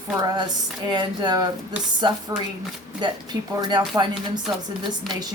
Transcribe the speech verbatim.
for us, and uh, the suffering that people are now finding themselves in this nation